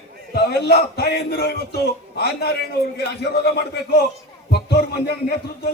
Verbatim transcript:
ತಾವೆಲ್ಲ ತಾಯಂದಿರು ಇವತ್ತು ಆನಾರಾಯಣ ಅವ್ರಿಗೆ ಆಶೀರ್ವಾದ ಮಾಡಬೇಕು. ಭಕ್ತವ್ರ ಮಂದಿರ ನೇತೃತ್ವದಲ್ಲಿ